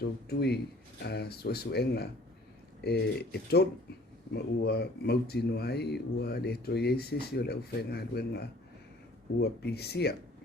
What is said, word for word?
to tui a so so enga e e tot ua mauti no ai ua le to yesi si o le ofenga wenga ua pisia